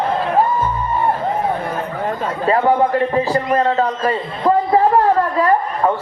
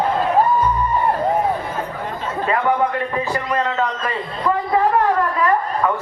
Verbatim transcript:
त्या बाबाकडे पेशंट मिळणार डाल काय कोणता बाबा ग